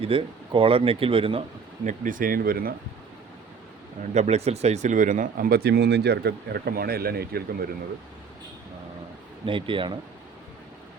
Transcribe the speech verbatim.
ഇത് കോളർ നെക്കിൽ വരുന്ന നെക്ക് ഡിസൈനിൽ വരുന്ന ഡബിൾ എക്സൽ സൈസിൽ വരുന്ന അമ്പത്തി മൂന്ന് ഇഞ്ച് ഇറക്ക ഇറക്കമാണ് എല്ലാ നൈറ്റികൾക്കും വരുന്നത്. നൈറ്റിയാണ്.